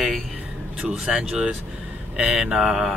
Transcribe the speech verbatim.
to Los Angeles, and uh,